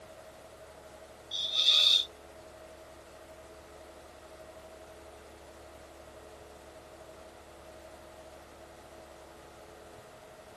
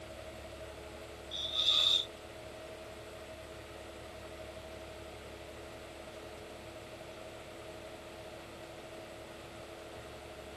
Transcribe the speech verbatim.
(no speech)